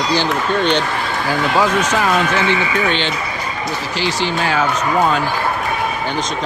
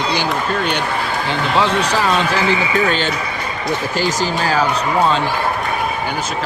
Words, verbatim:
At the end of the period, and the buzzer sounds ending the period with the K C Mavs one and the Chicago